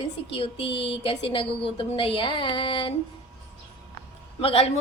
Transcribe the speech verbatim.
Si Cutie kasi nagugutom na yan. Mag-almusal